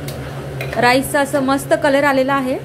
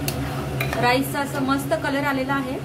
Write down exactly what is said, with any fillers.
राईसचा असं मस्त कलर आलेला आहे.